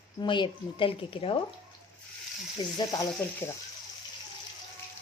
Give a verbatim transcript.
الميه بتلج كده اهو بالزيت على طول كده.